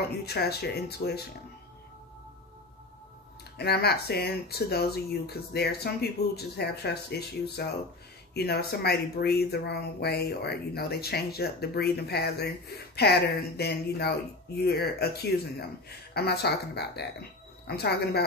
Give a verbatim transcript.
You trust your intuition. And I'm not saying to those of you, because there are some people who just have trust issues. So, you know, if somebody breathed the wrong way, or, you know, they changed up the breathing pattern, pattern, then, you know, you're accusing them. I'm not talking about that. I'm talking about